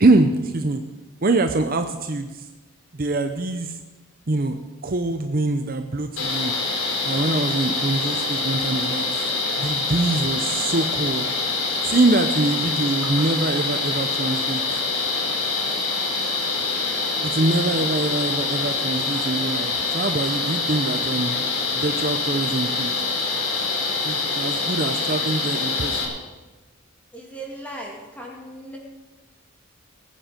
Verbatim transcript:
excuse me, when you're at some altitudes, there are these, you know, cold winds that blow to you. And when I was in, in those winter nights, the breeze was so cold. Seeing that in a video would never, ever, ever translate. It will never, ever, ever, ever, ever translate in real life. So how about you? Do you think that um, virtual tourism is as good as traveling there in person? It's a lie. Can